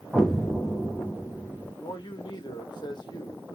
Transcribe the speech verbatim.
Nor you neither, says you.